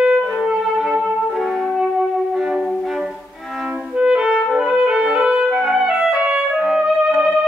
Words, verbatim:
(no speech)